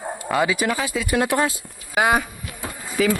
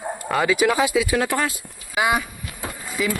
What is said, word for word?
Ah, dito na, Kas. Dito na to, Kas. Ah, team